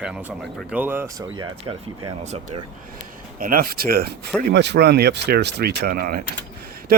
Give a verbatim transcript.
panels on my pergola, so yeah, it's got a few panels up there. Enough to pretty much run the upstairs three ton on it.